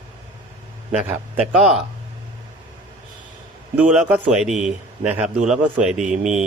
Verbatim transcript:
นะครับแต่ก็ดูแล้วก็สวยดีนะครับดูแล้วก็สวยดีมี